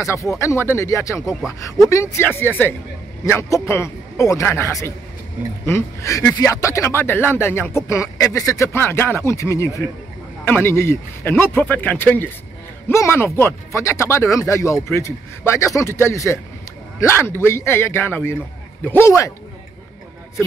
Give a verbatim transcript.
asafo ene wada na di a che nkokwa obi ntiase say Nyankopon o Ghana ha say if you are talking about the land that Nyankopon every city pan Ghana untimi nyimfiri e ma na nye and no prophet can change this. No man of God, forget about the realms that you are operating. But I just want to tell you, sir, land where you are Ghana, we know the whole world.